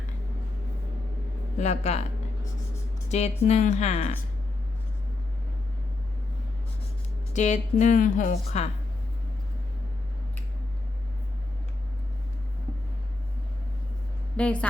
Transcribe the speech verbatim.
แล้วก็เจ็ดหนึ่งห้าเจ็ดหนึ่งหกค่ะเลขสาม